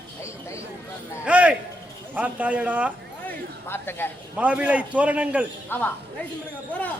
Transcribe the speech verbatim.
பார்த்தாயடா? மாவிலை தோரணங்கள்